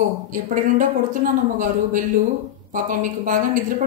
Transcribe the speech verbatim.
ఓ ఎప్పటి నుండో కొడుతున్నాను అమ్మగారు బెల్లు. పాప మీకు బాగా నిద్ర